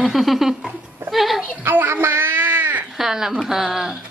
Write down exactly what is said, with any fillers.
Alama. Alama.